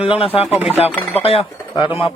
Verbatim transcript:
lang na sako, may sako ba kaya? Para map